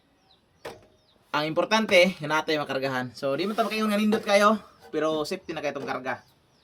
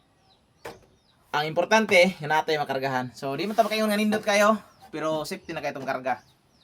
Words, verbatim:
Ang importante, na natin makargahan. So, di mo tama kayong nanindot kayo, pero safety na kayo itong karga.